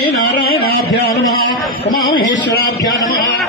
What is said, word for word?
नारायणाभ्या नमः उमामहेश्वराभ्या नमः।